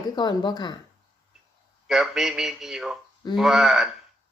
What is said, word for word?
คือก่อนบ่ค่ะก็มีมีมีอยู่เพราะว่า